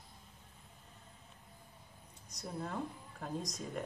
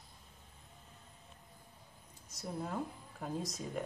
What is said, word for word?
So now can you see that?